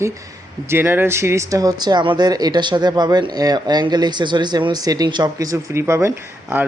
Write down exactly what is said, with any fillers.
General সিরিজটা হচ্ছে আমাদের এটার সাথে পাবেন অ্যাঙ্গেল অ্যাক্সেসরিজ এবং সেটিং সব কিছু ফ্রি পাবেন। আর